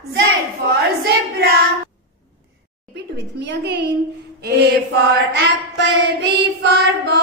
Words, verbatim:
Z for zebra. Repeat with me again. A for apple, B for ball.